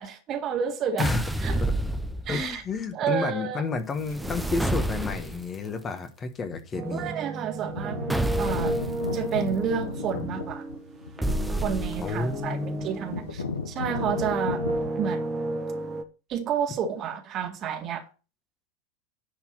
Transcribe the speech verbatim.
ในความรู้สึกอะ เมันเหมือนมันเหออ มือนต้องต้องคิดสูตรใหม่ ๆ อย่างงี้หรือเปล่าครับ? ถ้าเกี่ยวกับเคมีไม่อะค่ะ ส่วนมาก เอ่อ จะเป็นเรื่องคนมากกว่า คนในอ๋ทางสายเมื่อกี้ทางนั้น ใช่ เขาจะเหมือน อีโกสูงอะ ทางสายเนี้ย